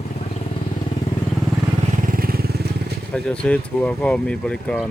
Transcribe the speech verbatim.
ใครจะซื้อทัวร์ก็มีบริการ